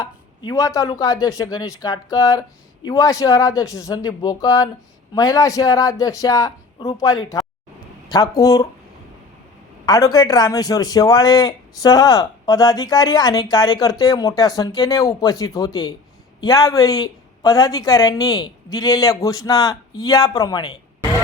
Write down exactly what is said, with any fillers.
युवा तालुका अध्यक्ष गणेश काटकर, युवा शहराध्यक्ष संदीप बोकन, महिला शहराध्यक्षा रुपाली ठा ठाकूर, ॲडव्होकेट रामेश्वर शेवाळे सह पदाधिकारी आणि कार्यकर्ते मोठ्या संख्येने उपस्थित होते। यावेळी पदाधिकाऱ्यांनी दिलेल्या घोषणा याप्रमाणे।